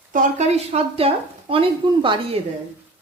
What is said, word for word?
তরকারির স্বাদটা অনেক গুণ বাড়িয়ে দেয়।